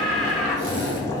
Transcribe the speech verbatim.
(no speech)